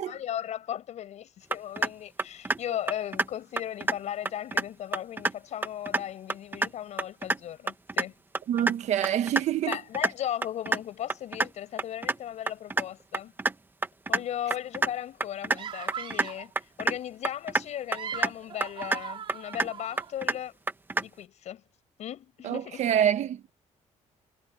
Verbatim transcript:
Io ho un rapporto bellissimo, quindi io eh, considero di parlare già anche senza parole, quindi facciamo da invisibilità una volta al giorno, sì. Ok. Beh, bel gioco comunque, posso dirtelo, è stata veramente una bella proposta. Voglio, voglio giocare ancora con te, quindi organizziamoci, organizziamo un bel, una bella battle di quiz. Mm? Ok.